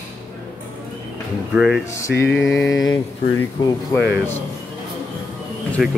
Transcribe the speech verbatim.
Great seating, pretty cool place. Take a